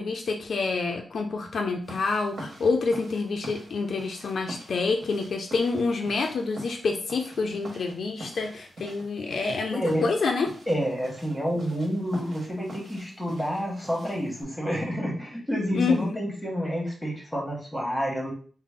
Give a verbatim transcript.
Entrevista que é comportamental, outras entrevistas, entrevistas são mais técnicas, tem uns métodos específicos de entrevista, tem, é, é muita é, coisa, né? É, assim, é um mundo, você vai ter que estudar só pra isso. Você, vai, assim, hum. você não tem que ser um expert só na sua área,